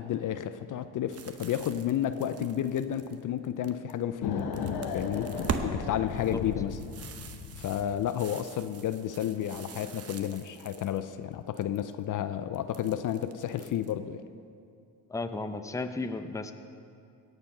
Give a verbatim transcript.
لحد الاخر فتقعد تلف، فبياخد منك وقت كبير جدا كنت ممكن تعمل فيه حاجه مفيده، فاهمني؟ انك تتعلم حاجه جديده مثلا. فلا هو اثر بجد سلبي على حياتنا كلنا مش حياتي انا بس، يعني اعتقد الناس كلها، واعتقد مثلا انت بتسحل فيه برضو يعني. اه طبعا بتساعد فيه بس